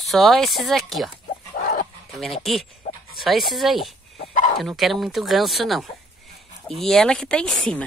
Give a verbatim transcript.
Só esses aqui, ó. Tá vendo aqui? Só esses aí. Eu não quero muito ganso, não. E ela que tá em cima.